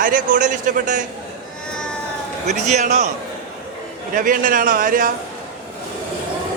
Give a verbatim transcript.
ആരെയാ കൂടുതൽ ഇഷ്ടപ്പെട്ടെ? ഗുരുജിയാണോ രവിയണ്ണനാണോ? ആര്യാ?